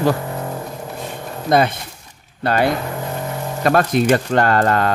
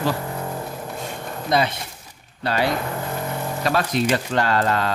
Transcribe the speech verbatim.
Đây đấy, các bác chỉ việc là là